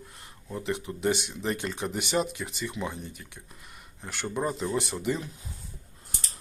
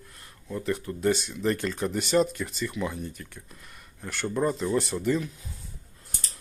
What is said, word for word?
От їх тут десь декілька десятків цих магнітиків. Якщо брати, ось один,